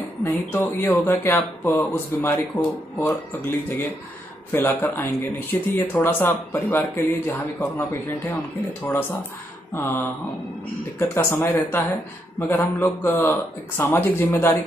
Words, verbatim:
नहीं तो ये होगा कि आप उस बीमारी को और अगली जगह फैलाकर आएंगे। निश्चित ही ये थोड़ा सा परिवार के लिए, जहाँ भी कोरोना पेशेंट है उनके लिए थोड़ा सा दिक्कत का समय रहता है, मगर हम लोग एक सामाजिक जिम्मेदारी